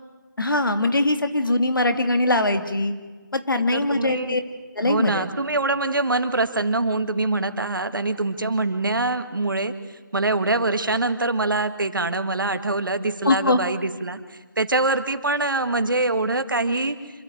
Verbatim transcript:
हां, म्हणजे ही सगळी जुनी मराठी गाणी लावायची. मग त्यांनाही तर मजा तुम्ही येते, आपल्यालाही हो मजा ना, येते. तुम्ही एवढं म्हणजे मन प्रसन्न होऊन तुम्ही म्हणत आहात आणि तुमच्या म्हणण्यामुळे मला एवढ्या वर्षानंतर मला ते गाणं मला आठवलं, "दिसला गं हो. बाई दिसला." त्याच्यावरती पण अ, म्हणजे एवढं काही